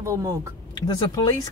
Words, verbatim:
Mug. There's a police